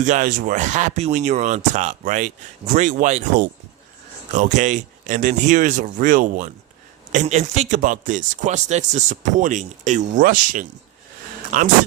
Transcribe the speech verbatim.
You guys were happy when you were on top, right? Great white hope, okay? And then here's a real one. And, and think about this. Crossdex is supporting a Russian. I'm sitting